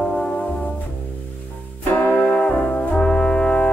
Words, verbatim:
(no speech)